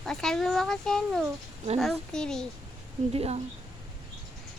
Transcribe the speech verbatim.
O, sabi mo kasi ano, ano? Mercury. Hindi ah.